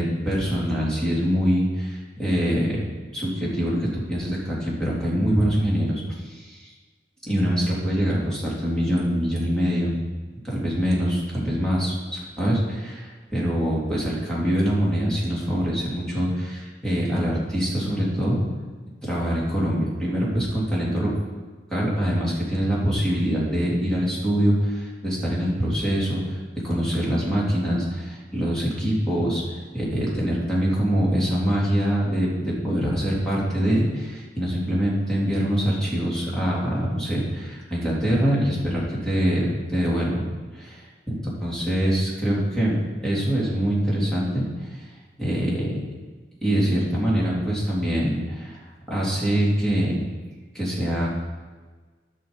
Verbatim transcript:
personal, sí es muy eh, subjetivo lo que tú piensas de cada quien, pero acá hay muy buenos ingenieros y una mezcla puede llegar a costarte un millón, un millón y medio, tal vez menos, tal vez más, ¿sabes? Pero pues al cambio de la moneda sí nos favorece mucho eh, al artista, sobre todo trabajar en Colombia. Primero pues con talento local, además que tienes la posibilidad de ir al estudio, de estar en el proceso, de conocer las máquinas, los equipos, eh, tener también como esa magia de, de poder hacer parte de, y no simplemente enviar unos archivos a, no sé, a Inglaterra y esperar que te, te devuelvan. Entonces creo que eso es muy interesante eh, y de cierta manera pues también hace que, que sea